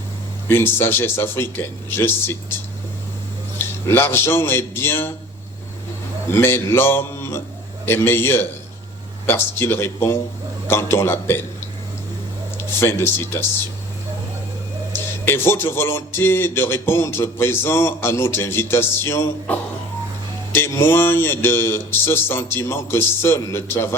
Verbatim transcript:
une sagesse africaine, je cite, « L'argent est bien, mais l'homme est meilleur parce qu'il répond quand on l'appelle. » Fin de citation. Et votre volonté de répondre présent à notre invitation témoigne de ce sentiment que seul le travail